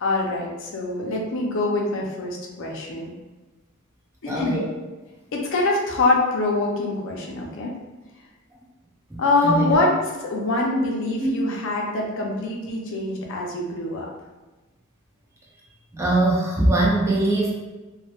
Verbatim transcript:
All right, so let me go with my first question. Okay. It's kind of thought-provoking question, okay? Uh, Okay. what's one belief you had that completely changed as you grew up? Uh, one belief